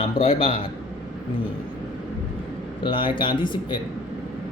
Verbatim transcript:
สามร้อยบาทนี่รายการที่สิบเอ็ด